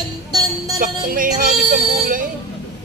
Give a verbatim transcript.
Saktong na ihagis ang gulay.